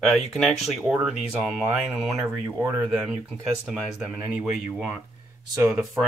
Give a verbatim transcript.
Uh, you can actually order these online, and whenever you order them, you can customize them in any way you want. So the front